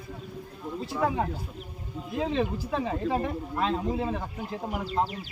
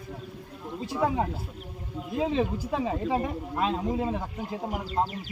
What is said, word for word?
ఉచితంగా ఏం లేదు ఉచితంగా ఏంటంటే ఆయన అమూల్యమైన రక్తం చేత మనకు పాపం